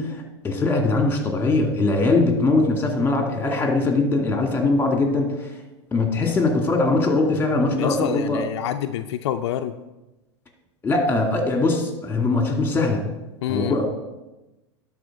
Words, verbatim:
الفرقه يا جدعان مش طبيعيه، العيال بتموت نفسها في الملعب، العيال حريفه جدا، العيال فاهمين بعض جدا، لما تحس انك بتتفرج على ماتش اوروبي فعلا، ماتش دوري ابطال بيصل يعني اوروبا. يعدي بنفيكا وبايرن. لا آه، يعني بص، الماتشات مش سهله، هو امم كرة